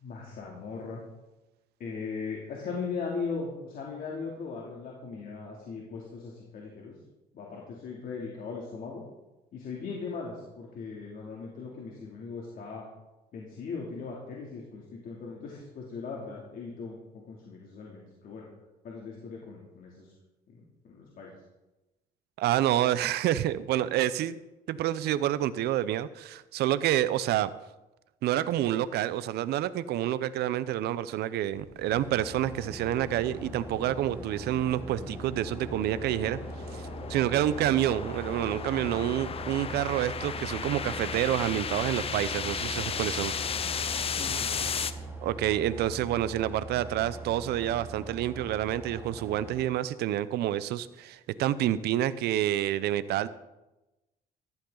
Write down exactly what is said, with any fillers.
Mazamorra. Eh, es que a mí me da miedo, o sea, a mí me da miedo probar la comida así, puestos así callejeros. Aparte soy re delicado al estómago y soy bien de malas porque normalmente lo que me sirven o está vencido, tiene bacterias y después estoy todo enfermo. Entonces, pues yo la verdad evito o consumir esos alimentos. Pero bueno, ¿cuál es la historia con, con esos, con, con los paisas? Ah, no, bueno, eh, sí, de pronto estoy de acuerdo contigo de miedo, solo que, o sea, no era como un local, o sea, no, no era ni como un local claramente, era una persona que, eran personas que se hacían en la calle y tampoco era como que tuviesen unos puesticos de esos de comida callejera, sino que era un camión, era- bueno, un camión, no un, un carro de estos que son como cafeteros ambientados en los países, no sé si sabes cuáles son. Sí, Ok, entonces, bueno, si en la parte de atrás todo se veía bastante limpio, claramente, ellos con sus guantes y demás, y tenían como esos, estas pimpinas que de metal